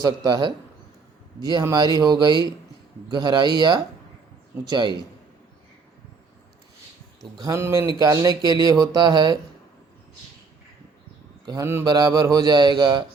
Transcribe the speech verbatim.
सकता है। ये हमारी हो गई गहराई या ऊंचाई। तो घन में निकालने के लिए होता है घन बराबर हो जाएगा